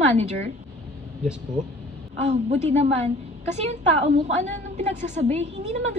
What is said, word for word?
Manager? Yes po. Ah, buti naman. Kasi yung tao mo, kung ano nung pinagsasabi, hindi naman